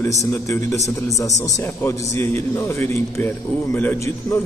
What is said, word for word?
estabelecendo a teoria da centralização, sem a qual, dizia ele, não haveria império, ou melhor dito, não